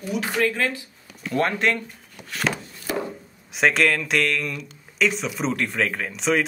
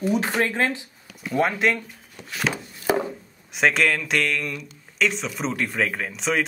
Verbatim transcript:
oud fragrance. One thing. Second thing, it's a fruity fragrance. So it's